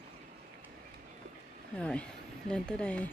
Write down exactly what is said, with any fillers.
Rồi, lên tới đây